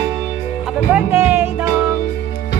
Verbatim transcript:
Happy birthday, Dong!